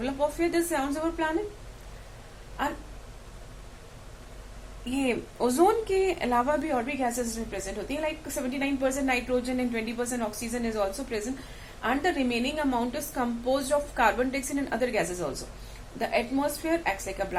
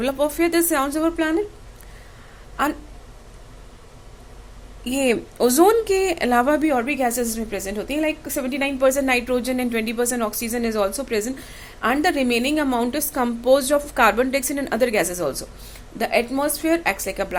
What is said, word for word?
of here the surrounds our planet. And ये ozone के अलावा भी और भी गैसेस में प्रेजेंट होती हैं, like seventy nine percent nitrogen and twenty percent oxygen is also present and the remaining amount is composed of carbon dioxide and other gases also. The atmosphere acts like a